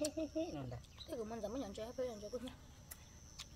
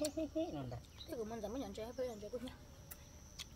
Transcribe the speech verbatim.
Hehehe, nonda. Tego manza mwenye nje hapa nje kunya.